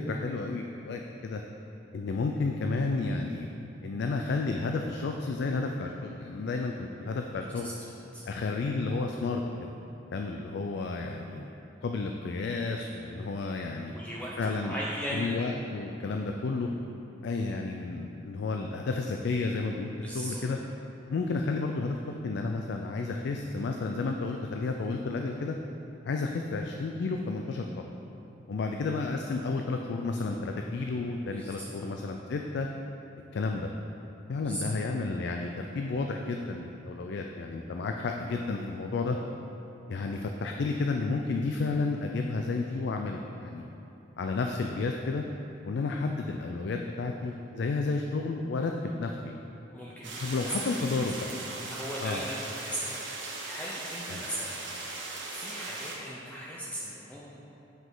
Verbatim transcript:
فكرة حلوة أوي جواك كده، إن ممكن كمان يعني إن أنا أخلّي الهدف الشخصي زي الهدف بتاع الشغل، يعني أنا دايمًا كنت الهدف بتاع الشغل بالضبط. أخلّيه اللي هو smart كده، فاهم، اللي هو يعني قابل للقياس، وإن هو يعني وليه وقت فعلًا ليه معيّن. وقت والكلام ده كله، أي يعني ال اللي هو الأهداف الذكية زي ما بيقولوا في الشغل كده، بالضبط. ممكن أخلّي برضه الهدف الشخصي إن أنا مثلًا عايز أخس مثلًا زي ما أنت قُلت خلّيها طويلة الأجل كده، عايز أخس عشرين كيلو في تمنتاشر شهر. وبعد كده بقى أقسّم أول ثلاث شهور مثلًا تلاتة كيلو، تاني ثلاث شهور بالضبط. مثلًا ستة الكلام ده. فعلًا ده بالضبط. هيعمل يعني ترتيب واضح جدًا للأولويات، يعني أنت معاك حق جدًا في الموضوع ده، يعني فتّحت لي كده إن ممكن دي فعلًا أجيبها زي دي وأعمل يعني على نفس القياس كده، وإن أنا أحدد الأولويات بتاعتي زيها زي الشغل وأرتّب نفسي بقى. ممكن. طب لو حصل بس تضارب بقى هو ده اللي آه، أنا كنت عايز أسألك فيه، هل أنت أيوه. مثلًا في حاجات أنت حاسس إن ممكن